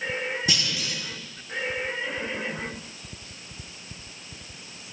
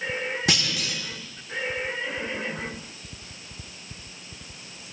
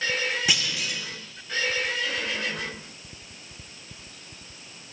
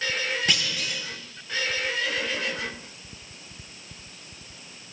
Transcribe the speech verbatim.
(no speech)